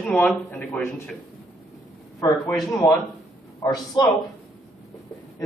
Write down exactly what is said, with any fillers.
equation one and equation two. For equation one, our slope